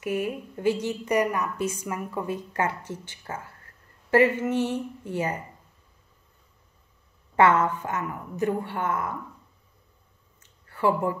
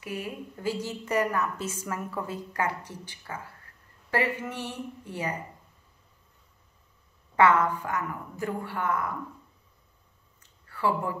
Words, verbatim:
vidíte na písmenkových kartičkách. První je páv, ano, druhá, chobot